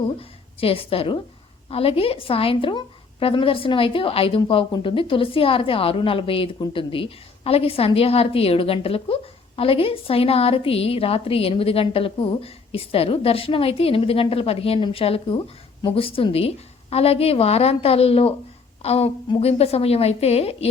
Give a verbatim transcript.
చేస్తారు. అలాగే సాయంత్రం ప్రథమ దర్శనం అయితే ఐదు పావుకు ఉంటుంది, తులసి హారతి ఆరు నలభై ఐదుకు ఉంటుంది, అలాగే సంధ్యాహారతి ఏడు గంటలకు, అలాగే శయన హారతి రాత్రి ఎనిమిది గంటలకు ఇస్తారు. దర్శనం అయితే ఎనిమిది గంటల పదిహేను నిమిషాలకు ముగుస్తుంది. అలాగే వారాంతాలలో ముగింపు సమయం అయితే